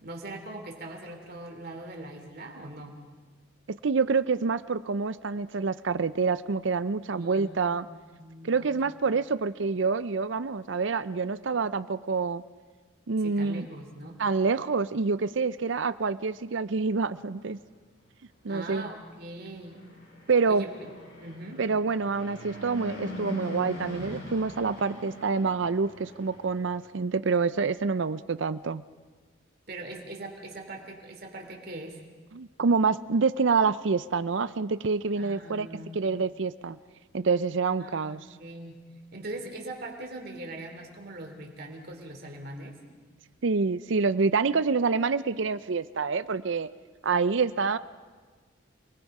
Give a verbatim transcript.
¿No será como que estabas al otro lado de la isla o no? Es que yo creo que es más por cómo están hechas las carreteras, como que dan mucha vuelta. Creo que es más por eso, porque yo, yo, vamos, a ver, yo no estaba tampoco Sí, tan mm, lejos, ¿no? tan lejos y yo qué sé, es que era a cualquier sitio al que iba antes, no sé. Ah, ok. Oye, Pero, pe- ujú. pero bueno, aún así estuvo muy, estuvo muy guay. También fuimos a la parte esta de Magaluf, que es como con más gente, pero eso, ese no me gustó tanto. Pero es, esa, esa parte, ¿esa parte qué es? Como más destinada a la fiesta, ¿no? A gente que, que viene de fuera y que se quiere ir Ah, de fiesta. Entonces eso era un ah, ok. caos. Entonces, esa parte es donde llegarían más como los británicos y los alemanes. Sí, sí, los británicos y los alemanes que quieren fiesta, ¿eh? Porque ahí está.